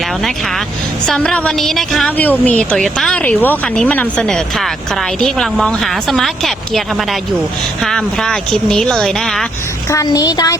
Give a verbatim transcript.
แล้วนะคะสำหรับวันนี้นะคะวิวมี Toyota Revo คันนี้มานำเสนอค่ะใครที่กำลังมองหาสมาร์ทแคปเกียร์ธรรมดาอยู่ห้ามพลาดคลิปนี้เลยนะคะคันนี้ได้